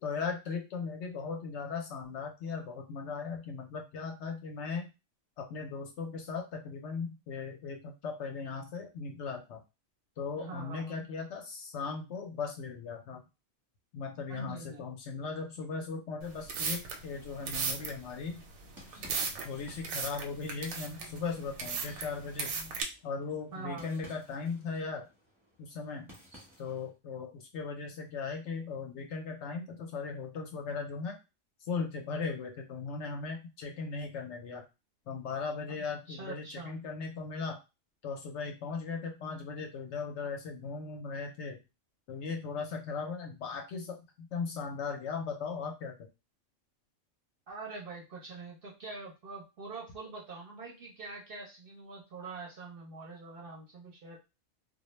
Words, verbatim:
तो यार ट्रिप तो मेरी बहुत ही ज्यादा शानदार थी यार, बहुत मजा आया। कि मतलब क्या था कि मैं अपने दोस्तों के साथ तकरीबन ए, एक हफ्ता पहले यहाँ से निकला था। तो हाँ हमने क्या हाँ। किया था, शाम को बस ले लिया था। मतलब यहाँ से तो हम शिमला जब सुबह सुबह पहुंचे, बस एक ये जो है मेमोरी हमारी थोड़ी सी खराब हो गई है कि हम सुबह सुबह पहुंचे चार बजे, और वो हाँ वीकेंड का टाइम था यार उस समय। तो, तो उसके वजह से क्या है कि वीकेंड का टाइम था, तो सारे होटल्स वगैरह जो है फुल थे, भरे हुए थे, तो उन्होंने हमें चेक इन नहीं करने दिया। तो हम बारह बजे यार एक अच्छा बजे अच्छा। चेक इन करने को मिला, तो सुबह ही पहुंच गए थे पाँच बजे। तो इधर उधर ऐसे घूम घूम रहे थे, तो ये थोड़ा सा खराब हो ना, बाकी सब एकदम शानदार गया। आप बताओ आप क्या कर। अरे भाई कुछ नहीं तो क्या, प- पूरा फुल बताओ ना भाई कि क्या क्या सीन हुआ, थोड़ा ऐसा मेमोरीज वगैरह हमसे भी शेयर।